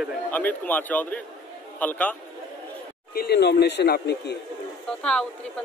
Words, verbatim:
अमित कुमार चौधरी हल्का के लिए नॉमिनेशन आपने की है? चौथा उत्तरी